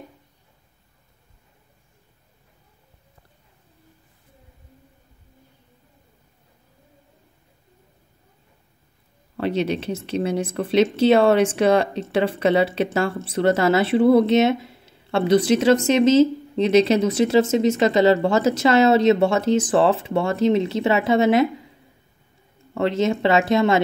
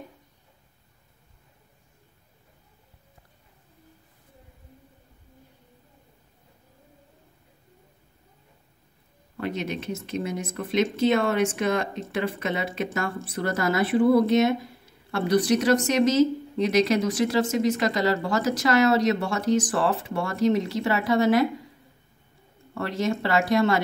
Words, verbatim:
और ये देखें, इसकी मैंने इसको फ्लिप किया और इसका एक तरफ कलर कितना खूबसूरत आना शुरू हो गया है। अब दूसरी तरफ से भी ये देखें, दूसरी तरफ से भी इसका कलर बहुत अच्छा आया और ये बहुत ही सॉफ्ट, बहुत ही मिल्की पराठा बना है। और ये पराठे हमारे